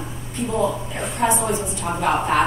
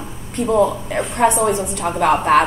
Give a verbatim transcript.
people, press always wants to talk about bad